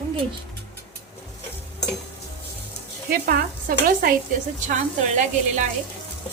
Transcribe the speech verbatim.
हे पहा, सगळं साहित्य असं छान तळल्या गेलेलं आहे